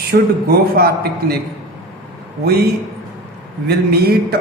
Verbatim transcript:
should go for picnic. We will meet